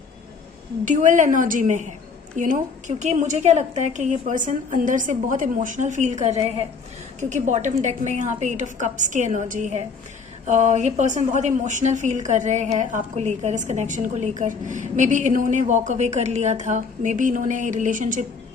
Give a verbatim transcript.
Dual energy में है, you you no know? क्योंकि मुझे क्या लगता है कि ये पर्सन अंदर से बहुत इमोशनल फील कर रहे हैं, क्योंकि बॉटम डेक में यहाँ पे एट ऑफ कप्स की एनर्जी है। Uh, ये पर्सन बहुत इमोशनल फील कर रहे हैं आपको लेकर, इस कनेक्शन को लेकर। मे बी इन्होंने वॉक अवे कर लिया था, मे बी इन्होंने रिलेशनशिप